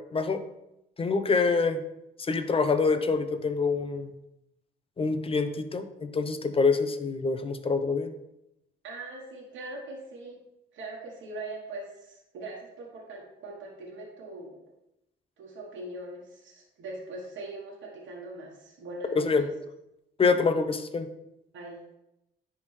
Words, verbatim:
Majo, tengo que seguir trabajando. De hecho, ahorita tengo un, un clientito. Entonces, ¿te parece si lo dejamos para otro día? Ah, sí, claro que sí, claro que sí, Brian, pues gracias por, por can- compartirme tu, tus opiniones. Después seguimos platicando más. Me Buenas parece bien. noches. Cuídate, Majo, que estés bien. Bye.